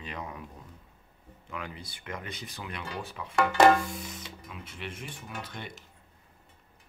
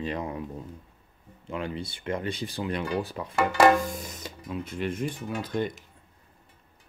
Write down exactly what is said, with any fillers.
lumière, hein, bon, dans la nuit, super. Les chiffres sont bien gros, c'est parfait. Donc je vais juste vous montrer